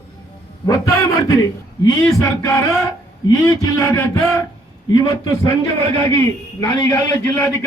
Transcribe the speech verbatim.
ಒತ್ತಾಯ ಮಾಡ್ತೀನಿ. ಈ ಸರ್ಕಾರ, ಈ ಜಿಲ್ಲಾಡಳಿತ ಇವತ್ತು ಸಂಜೆ ಒಳಗಾಗಿ, ನಾನು ಈಗಾಗಲೇ ಜಿಲ್ಲಾಧಿಕಾರಿ